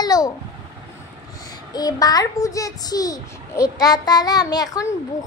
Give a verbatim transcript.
এবার বুঝেছি, এটা তাহলে আমি এখন